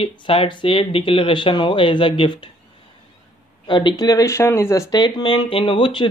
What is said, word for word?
Side से declaration हो as a gift. A declaration is a statement in which